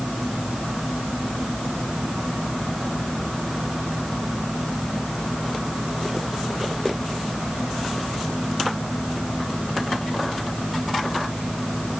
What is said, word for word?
(no speech)